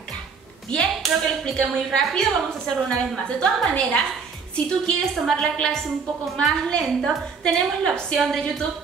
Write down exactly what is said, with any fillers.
Bien, creo que lo expliqué muy rápido, vamos a hacerlo una vez más. De todas maneras, si tú quieres tomar la clase un poco más lento, tenemos la opción de YouTube